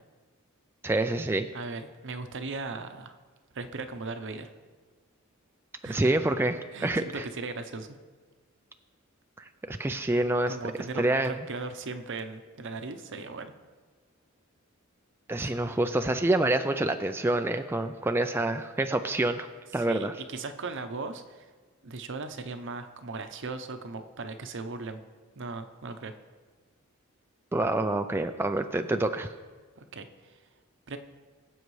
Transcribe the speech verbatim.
Sí, sí, A sí. ver, me gustaría respirar como Darth Vader. Sí, porque Siento que sería gracioso. es que sí, no, est- Como tener un estaría respirador siempre en, en la nariz sería bueno. así, no justo. O sea, sí llamarías mucho la atención, ¿eh? Con, con esa, esa opción, la Sí, verdad. y quizás con la voz de Yoda sería más como gracioso, como para que se burlen. No, no lo creo. Va, va, va, ok, a ver, te, te toca. Ok.